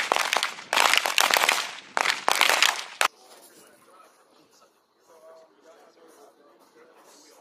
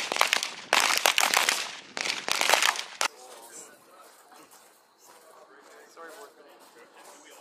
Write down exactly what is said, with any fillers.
(no speech)